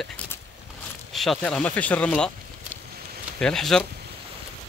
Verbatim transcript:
الشاطئ راه ما فيهش الرمله، فيها الحجر.